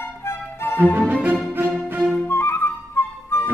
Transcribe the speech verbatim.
(no speech)